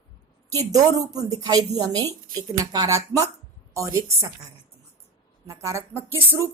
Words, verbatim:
के दो रूप दिखाई दिए हमें, एक नकारात्मक और एक सकारात्मक। नकारात्मक किस रूप